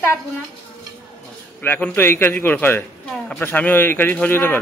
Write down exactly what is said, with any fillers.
এখন তো এই কাজই করে আপনার স্বামী এই কাজই সহযোগিতা করে?